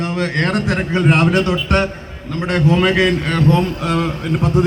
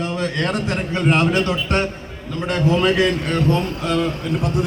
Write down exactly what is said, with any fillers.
ഏറെ തിരക്കുകൾ രാവിലെ തൊട്ട് നമ്മുടെ ഹോം അഗൈൻ ഹോം പദ്ധതി